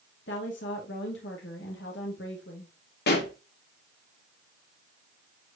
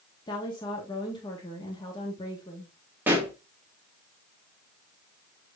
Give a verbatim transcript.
Sally saw it rowing toward her and held on bravely.